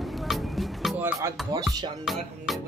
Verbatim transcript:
और आज बहुत शानदार हमने